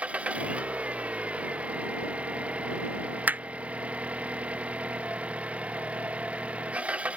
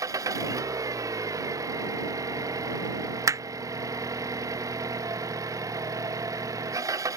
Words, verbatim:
(no speech)